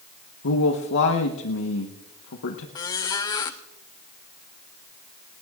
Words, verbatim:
Who will fly to me for protection?